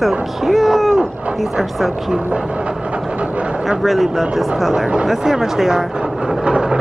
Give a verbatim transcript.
So cute. These are so cute. I really love this color. Let's see how much they are.